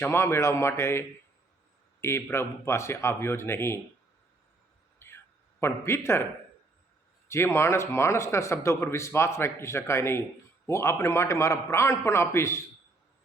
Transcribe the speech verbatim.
ક્ષમા મેળવવા માટે એ પ્રભુ પાસે આવ્યો જ નહીં. પણ પિતર, જે માણસ માણસના શબ્દો પર વિશ્વાસ રાખી શકાય નહીં, હું આપને માટે મારા પ્રાણ પણ આપીશ,